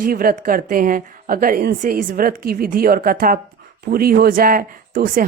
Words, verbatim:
ही व्रत करते हैं। अगर इनसे इस व्रत की विधि और कथा पूरी हो जाए तो उसे